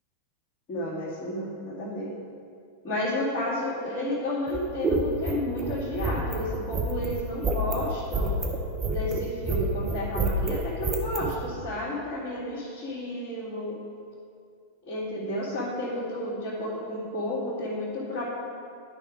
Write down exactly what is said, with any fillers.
Não, desce não, nada a ver. Mas no caso, ele eu não entendo porque é muito odiado. Esse povo, eles não gostam desse filme com Terra Maria, até que eu gosto, sabe? Pra mim é no estilo, entendeu? Só que tem muito, de acordo com o povo, tem muito